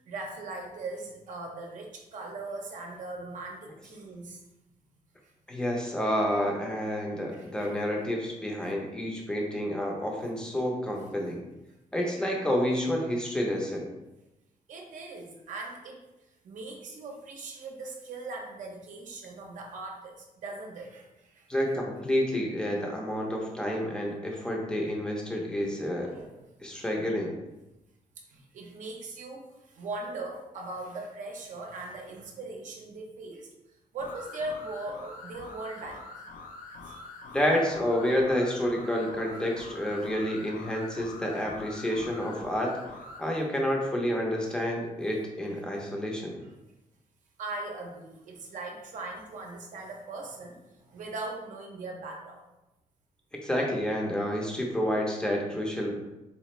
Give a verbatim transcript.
Raffleitis, uh, the rich colors and the romantic themes. Yes, uh, and the narratives behind each painting are often so compelling. It's like a visual history lesson. It is, and it makes you appreciate the skill and the dedication of the artist, doesn't it? Right, completely. Uh, the amount of time and effort they invested is uh, staggering. It makes you wonder about the pressure and the inspiration they faced. What was their world, their world like? That's uh, where the historical context uh, really enhances the appreciation of art. Uh, you cannot fully understand it in isolation. I agree. It's like trying to understand a person without knowing their background. Exactly, and uh, history provides that crucial